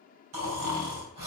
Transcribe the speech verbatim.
(no speech)